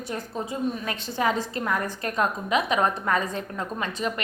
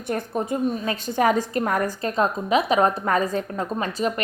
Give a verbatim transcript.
చేసుకోవచ్చు. నెక్స్ట్ శారీస్కి మ్యారేజ్కే కాకుండా తర్వాత మ్యారేజ్ అయిపోయినాక మంచిగా